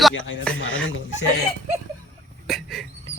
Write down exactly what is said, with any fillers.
Kaya kayo natin makalang gawin siya.